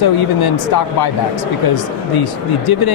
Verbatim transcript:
So even then stock buybacks, because the, the dividend